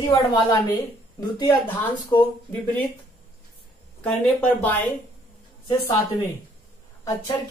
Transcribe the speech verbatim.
वर्णमाला में द्वितीय अर्धांश को विपरीत करने पर बाएं से सातवें अक्षर